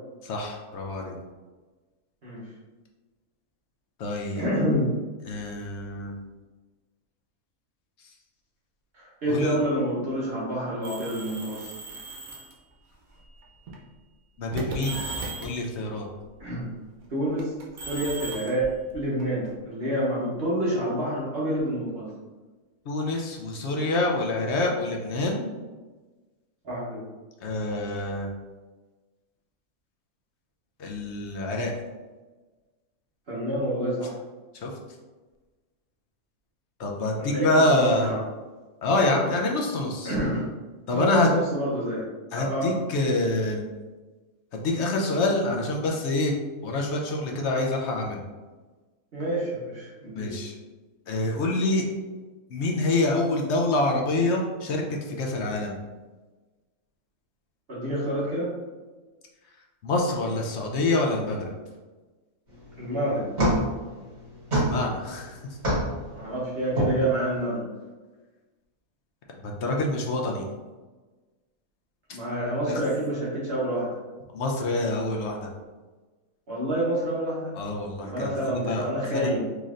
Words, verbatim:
صح، برافو عليك. طيب. آه... ايه الدولة اللي ما بتطلش على البحر الأبيض المتوسط؟ ما بين مين؟ قول لي اختيارات. تونس، سوريا، العراق، لبنان، اللي هي ما بتطلش على البحر الأبيض المتوسط. تونس وسوريا والعراق ولبنان. صح كده. آه... العراق. فنان والله، صح. شفت؟ طب هديك هتلاقيك بقى. متوقع. اه يا عم، يعني نص نص. طب أنا انا نص هد... نص برضه زي هديك اه آه، هديك اخر سؤال علشان بس ايه، ورايا شويه شغل كده عايز الحق اعمله. ماشي يا باشا، اديني. ماشي. آه قول لي، مين هي اول دوله عربيه شاركت في كاس العالم؟ اديني اختيارات كده. مصر ولا السعوديه ولا المغرب؟ المغرب. اشمعنى؟ معرفش، هي كده جايه معايا المغرب. ما انت راجل مش وطني. ما مصر اكيد ما شاركتش اول واحده. مصر هي اول واحده. والله مصر اول واحده. اه والله، يبقى انا كانت سنه واخده انا فاهم. خاين.